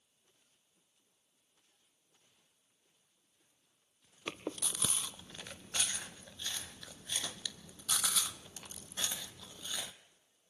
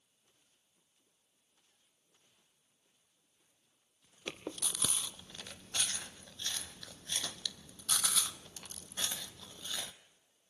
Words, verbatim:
(no speech)